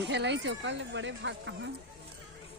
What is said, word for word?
खेलाई चौका ले बड़े भाग कहाँ